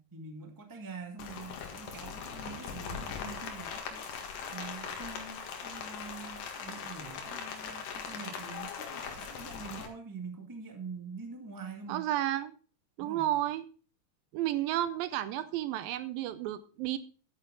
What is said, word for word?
thì mình vẫn có tay nghề, xong rồi mình thôi, vì mình có kinh nghiệm đi nước ngoài. Rõ ràng, đúng rồi. Mình nhá, với cả nhá, khi mà em được được đi